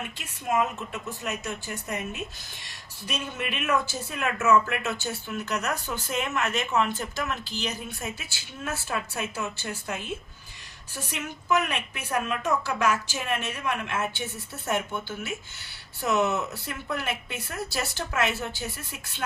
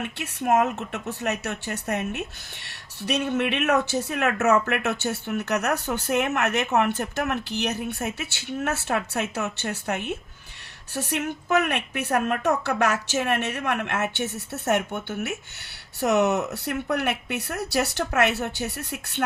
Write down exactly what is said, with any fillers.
మనకి స్మాల్ గుట్ట పూసలు అయితే వచ్చేస్తాయండి. సో దీనికి మిడిల్లో వచ్చేసి ఇలా డ్రాప్లెట్ వచ్చేస్తుంది కదా. సో సేమ్ అదే కాన్సెప్ట్తో మనకి ఇయర్ రింగ్స్ అయితే చిన్న స్టడ్స్ అయితే వచ్చేస్తాయి. సో సింపుల్ నెక్ పీస్ అనమాట. ఒక బ్యాక్ చైన్ అనేది మనం యాడ్ చేసి ఇస్తే సరిపోతుంది. So simple neck piece, just price వచ్చేసి సిక్స్